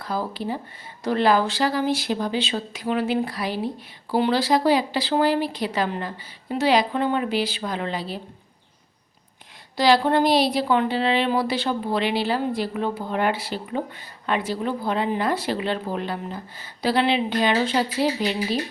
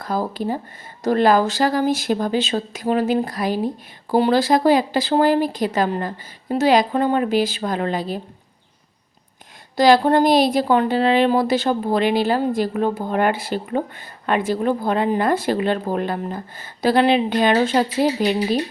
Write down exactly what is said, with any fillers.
খাও কি না। তো লাউ শাক আমি সেভাবে সত্যি কোনো দিন খাইনি। কুমড়ো শাকও একটা সময় আমি খেতাম না, কিন্তু এখন আমার বেশ ভালো লাগে। তো এখন আমি এই যে কন্টেনারের মধ্যে সব ভরে নিলাম, যেগুলো ভরার সেগুলো, আর যেগুলো ভরার না সেগুলো আর বললাম না। তো এখানে ঢেঁড়স আছে, ভেন্ডি,